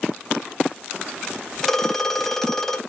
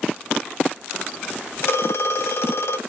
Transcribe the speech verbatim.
(no speech)